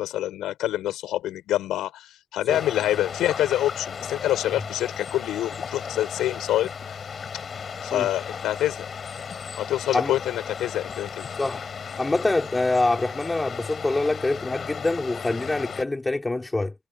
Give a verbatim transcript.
مثلًا أكلم ناس صحابي نتجمّع، هنعمل هيبقى فيها كذا option بس أنت لو شغال في شركة كل يوم بتروح س same site إمم. فأنت هتزهق، هتوصل عم لpoint إنك هتزهق كده، كده. صح. عامةً يا عبد الرحمن أنا اتبسطت والله إن أنا اتكلمت معاك جدًا، وخلّينا نتكلم تاني كمان شوية.